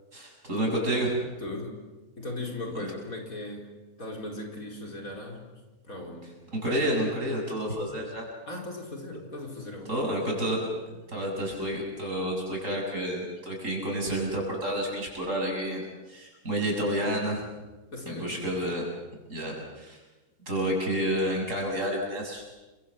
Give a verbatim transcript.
Tudo bem contigo? Tudo. Então diz-me uma coisa, como é que é? Estavas-me a dizer que querias fazer Erasmus? Para onde? Não queria, não queria, estou a fazer já. Ah, estás a fazer? Estás a fazer aonde? Estou, é o que eu estou estava a te explicar, estou a te explicar que estou aqui em condições muito apertadas, vim explorar aqui uma ilha italiana A em sério? busca de. Yeah. Estou aqui em Cagliari, conheces?